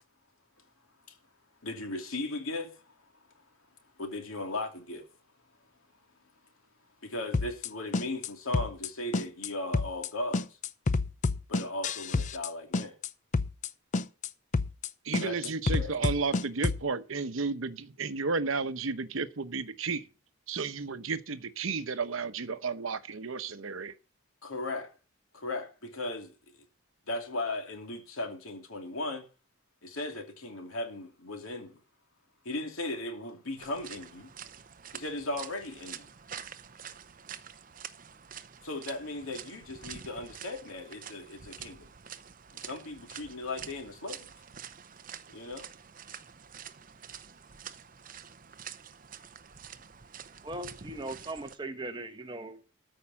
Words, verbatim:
Did you receive a gift, or did you unlock a gift? Because this is what it means in songs to say that ye are all gods, but it also means die like men. Even if you take the unlock the gift part, Andrew, the, in your analogy, the gift would be the key. So you were gifted the key that allowed you to unlock in your scenario. Correct, correct. Because that's why in Luke seventeen twenty-one, it says that the kingdom of heaven was in you. He didn't say that it will become in you. He said it's already in you. So that means that you just need to understand that it's a it's a kingdom. Some people treating it like they're in the slum. You know? Well, you know, some would say that, uh, you know,